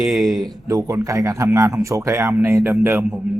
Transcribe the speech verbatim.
ดูกลไกการทำงานของโชคไทอัมในเดิมๆผม